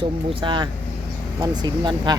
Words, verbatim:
ชมบูชาวันศีลวันพระ